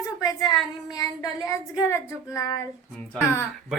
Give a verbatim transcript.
झोपायचं आणि मी आणि डॉली आज घरात झोपणार.